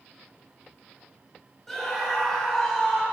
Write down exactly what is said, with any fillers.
(no speech)